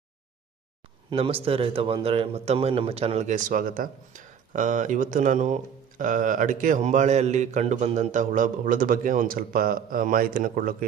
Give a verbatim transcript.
ನಮಸ್ತೆ ರೈತ ಬಂದರೆ ಮತ್ತೊಮ್ಮೆ ನಮ್ಮ ಚಾನಲ್ಗೆ ಸ್ವಾಗತ. ಇವತ್ತು ನಾನು ಅಡಿಕೆ ಹೊಂಬಾಳೆಯಲ್ಲಿ ಕಂಡು ಬಂದಂಥ ಹುಳ ಹುಳದ ಬಗ್ಗೆ ಒಂದು ಸ್ವಲ್ಪ ಮಾಹಿತಿಯನ್ನು ಕೊಡಲಿಕ್ಕೆ